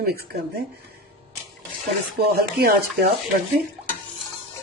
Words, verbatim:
Mix कर दें और इसको हल्की आंच पे आप रख दें।